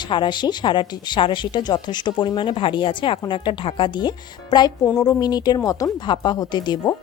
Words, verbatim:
সাঁড়াশি সাঁড়াটি সাঁড়াশিটা যথেষ্ট পরিমাণে ভারী আছে। এখন একটা ঢাকা দিয়ে প্রায় পনেরো মিনিটের মতন ভাপা হতে দেব।